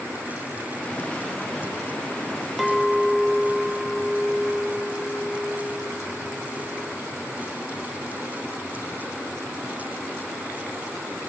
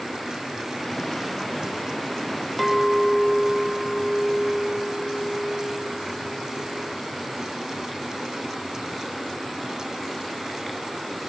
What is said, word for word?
(no speech)